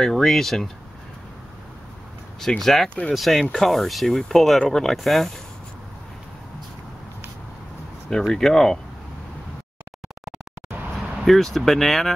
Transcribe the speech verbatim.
reason. It's exactly the same color. See, we pull that over like that. There we go. Here's the banana